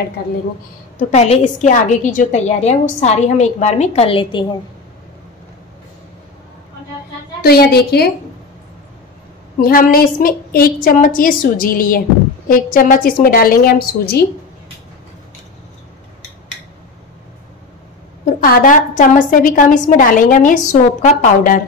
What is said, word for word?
Add कर लेंगे। तो पहले इसके आगे की जो तैयारियां वो सारी हम एक बार में कर लेते हैं। तो यह देखिए हमने इसमें एक चम्मच ये सूजी ली है, एक चम्मच इसमें डालेंगे हम सूजी और आधा चम्मच से भी कम इसमें डालेंगे हम ये सौंफ का पाउडर।